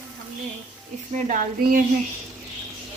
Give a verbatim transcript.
हमने इसमें डाल दिए हैं